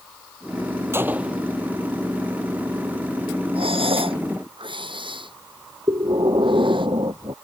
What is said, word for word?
(no speech)